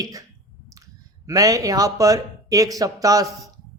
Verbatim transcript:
मैं यहाँ पर एक सप्ताह